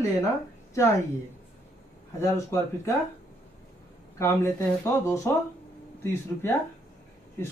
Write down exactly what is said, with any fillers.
लेना चाहिए। हजार स्क्वायर फीट का काम लेते हैं तो दो सौ तीस रुपया